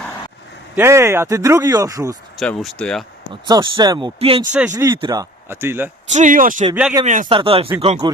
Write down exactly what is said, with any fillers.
Ej, a ty drugi oszust. Czemuż to ja? No coż czemu? pięć sześć litra. A ty ile? trzy i osiem. Jak ja miałem startować w tym konkursie?